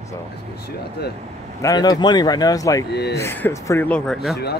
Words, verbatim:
So. That's good. Shoot out there. Not enough money right now. It's like, yeah. It's pretty low right now. Shoot out